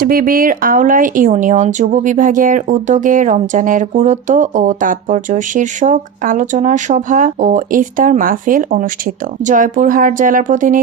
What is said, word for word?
ট্রাস্টবিবির আওলাই union যুব বিভাগের উদ্যোগে রমজানের গুরুত্ব ও তাৎপর্য শীর্ষক আলোচনা সভা ও ইফতার মাহফিল অনুষ্ঠিত। জয়পুরহাট জেলা প্রতিনিধি